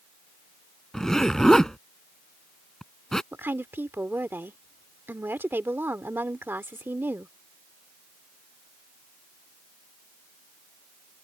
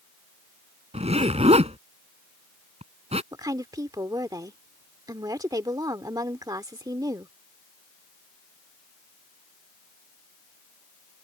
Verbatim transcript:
What kind of people were they? And where did they belong among the classes he knew?